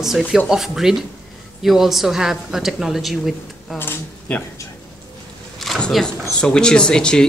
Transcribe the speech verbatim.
So if you're off-grid, you also have a technology with um, yeah. So, yeah. so which is actually